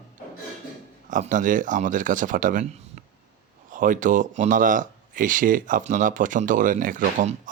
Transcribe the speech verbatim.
আপনাদের আমাদের কাছে পাঠাবেন। হয়তো ওনারা এসে আপনারা পছন্দ করেন একরকম,